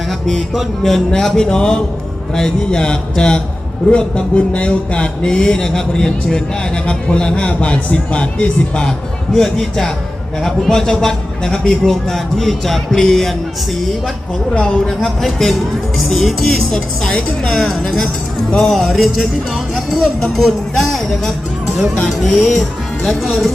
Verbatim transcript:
นะครับมีต้นเงินนะครับพี่น้องใครที่อยากจะร่วมทำบุญในโอกาสนี้นะครับเรียนเชิญได้นะครับคนละห้าบาทสิบบาทยี่สิบบาทเพื่อที่จะนะครับคุณพ่อเจ้าวัดนะครับมีโครงการที่จะเปลี่ยนสีวัดของเรานะครับให้เป็นสีที่สดใสขึ้นมานะครับก็เรียนเชิญพี่น้องครับร่วมทำบุญได้นะครับในโอกาสนี้แล้วก็